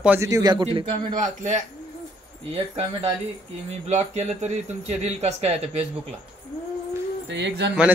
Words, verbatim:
Positive घ्या कुठले comment वाचले. एक कमेंट आली की मी ब्लॉक केलं तरी तुमचे रील कस काय येते फेसबुकला. तर एक जण